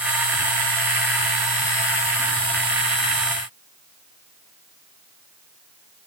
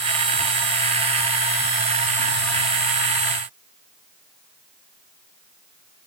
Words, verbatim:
(no speech)